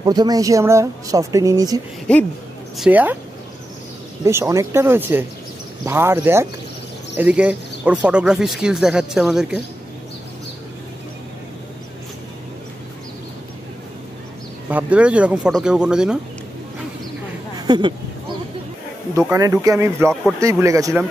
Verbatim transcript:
প্রথমে এসে আমরা সফটে নিয়ে নিয়েছি। এই শ্রেয়া বেশ অনেকটা রয়েছে ভার, দেখ এদিকে ওর ফটোগ্রাফি স্কিলস দেখাচ্ছে আমাদেরকে। ভাবতে পেরেছি এরকম ফটো কেউ কোনোদিনও। দোকানে ঢুকে আমি ব্লগ করতেই ভুলে গেছিলাম।